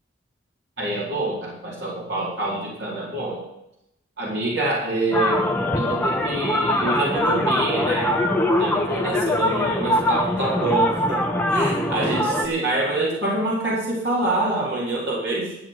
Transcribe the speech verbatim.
Aí é bom, cara, pastel com pau- caldo de cana é bom. Amiga, é, eu vou ter que. Hoje eu não comi, né? Eu não acordei cedo amanhã, mas o papo tá bom. A gente se. Aí amanhã a gente pode marcar de se falar amanhã, talvez.